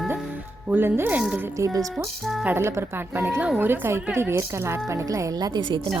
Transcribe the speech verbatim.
வந்து உளுந்து ரெண்டு டேபிள் ஸ்பூன் கடலைப்பருப்பு ஆட் பண்ணிக்கலாம், ஒரு கைப்பிடி வேர்க்கடலை ஆட் பண்ணிக்கலாம். எல்லாத்தையும் சேர்த்து